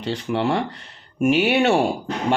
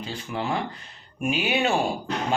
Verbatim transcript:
తీసుకుందామా? నేను